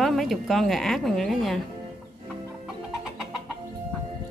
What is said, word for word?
Có mấy chục con gà ác này cả nhà.